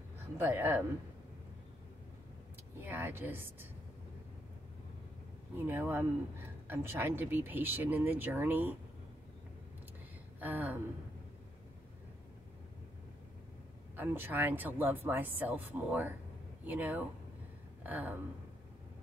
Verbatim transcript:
But, um, yeah, I just, you know, I'm, I'm trying to be patient in the journey. Um, I'm trying to love myself more, you know. Um,